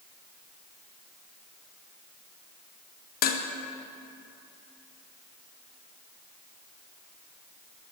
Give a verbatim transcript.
(no speech)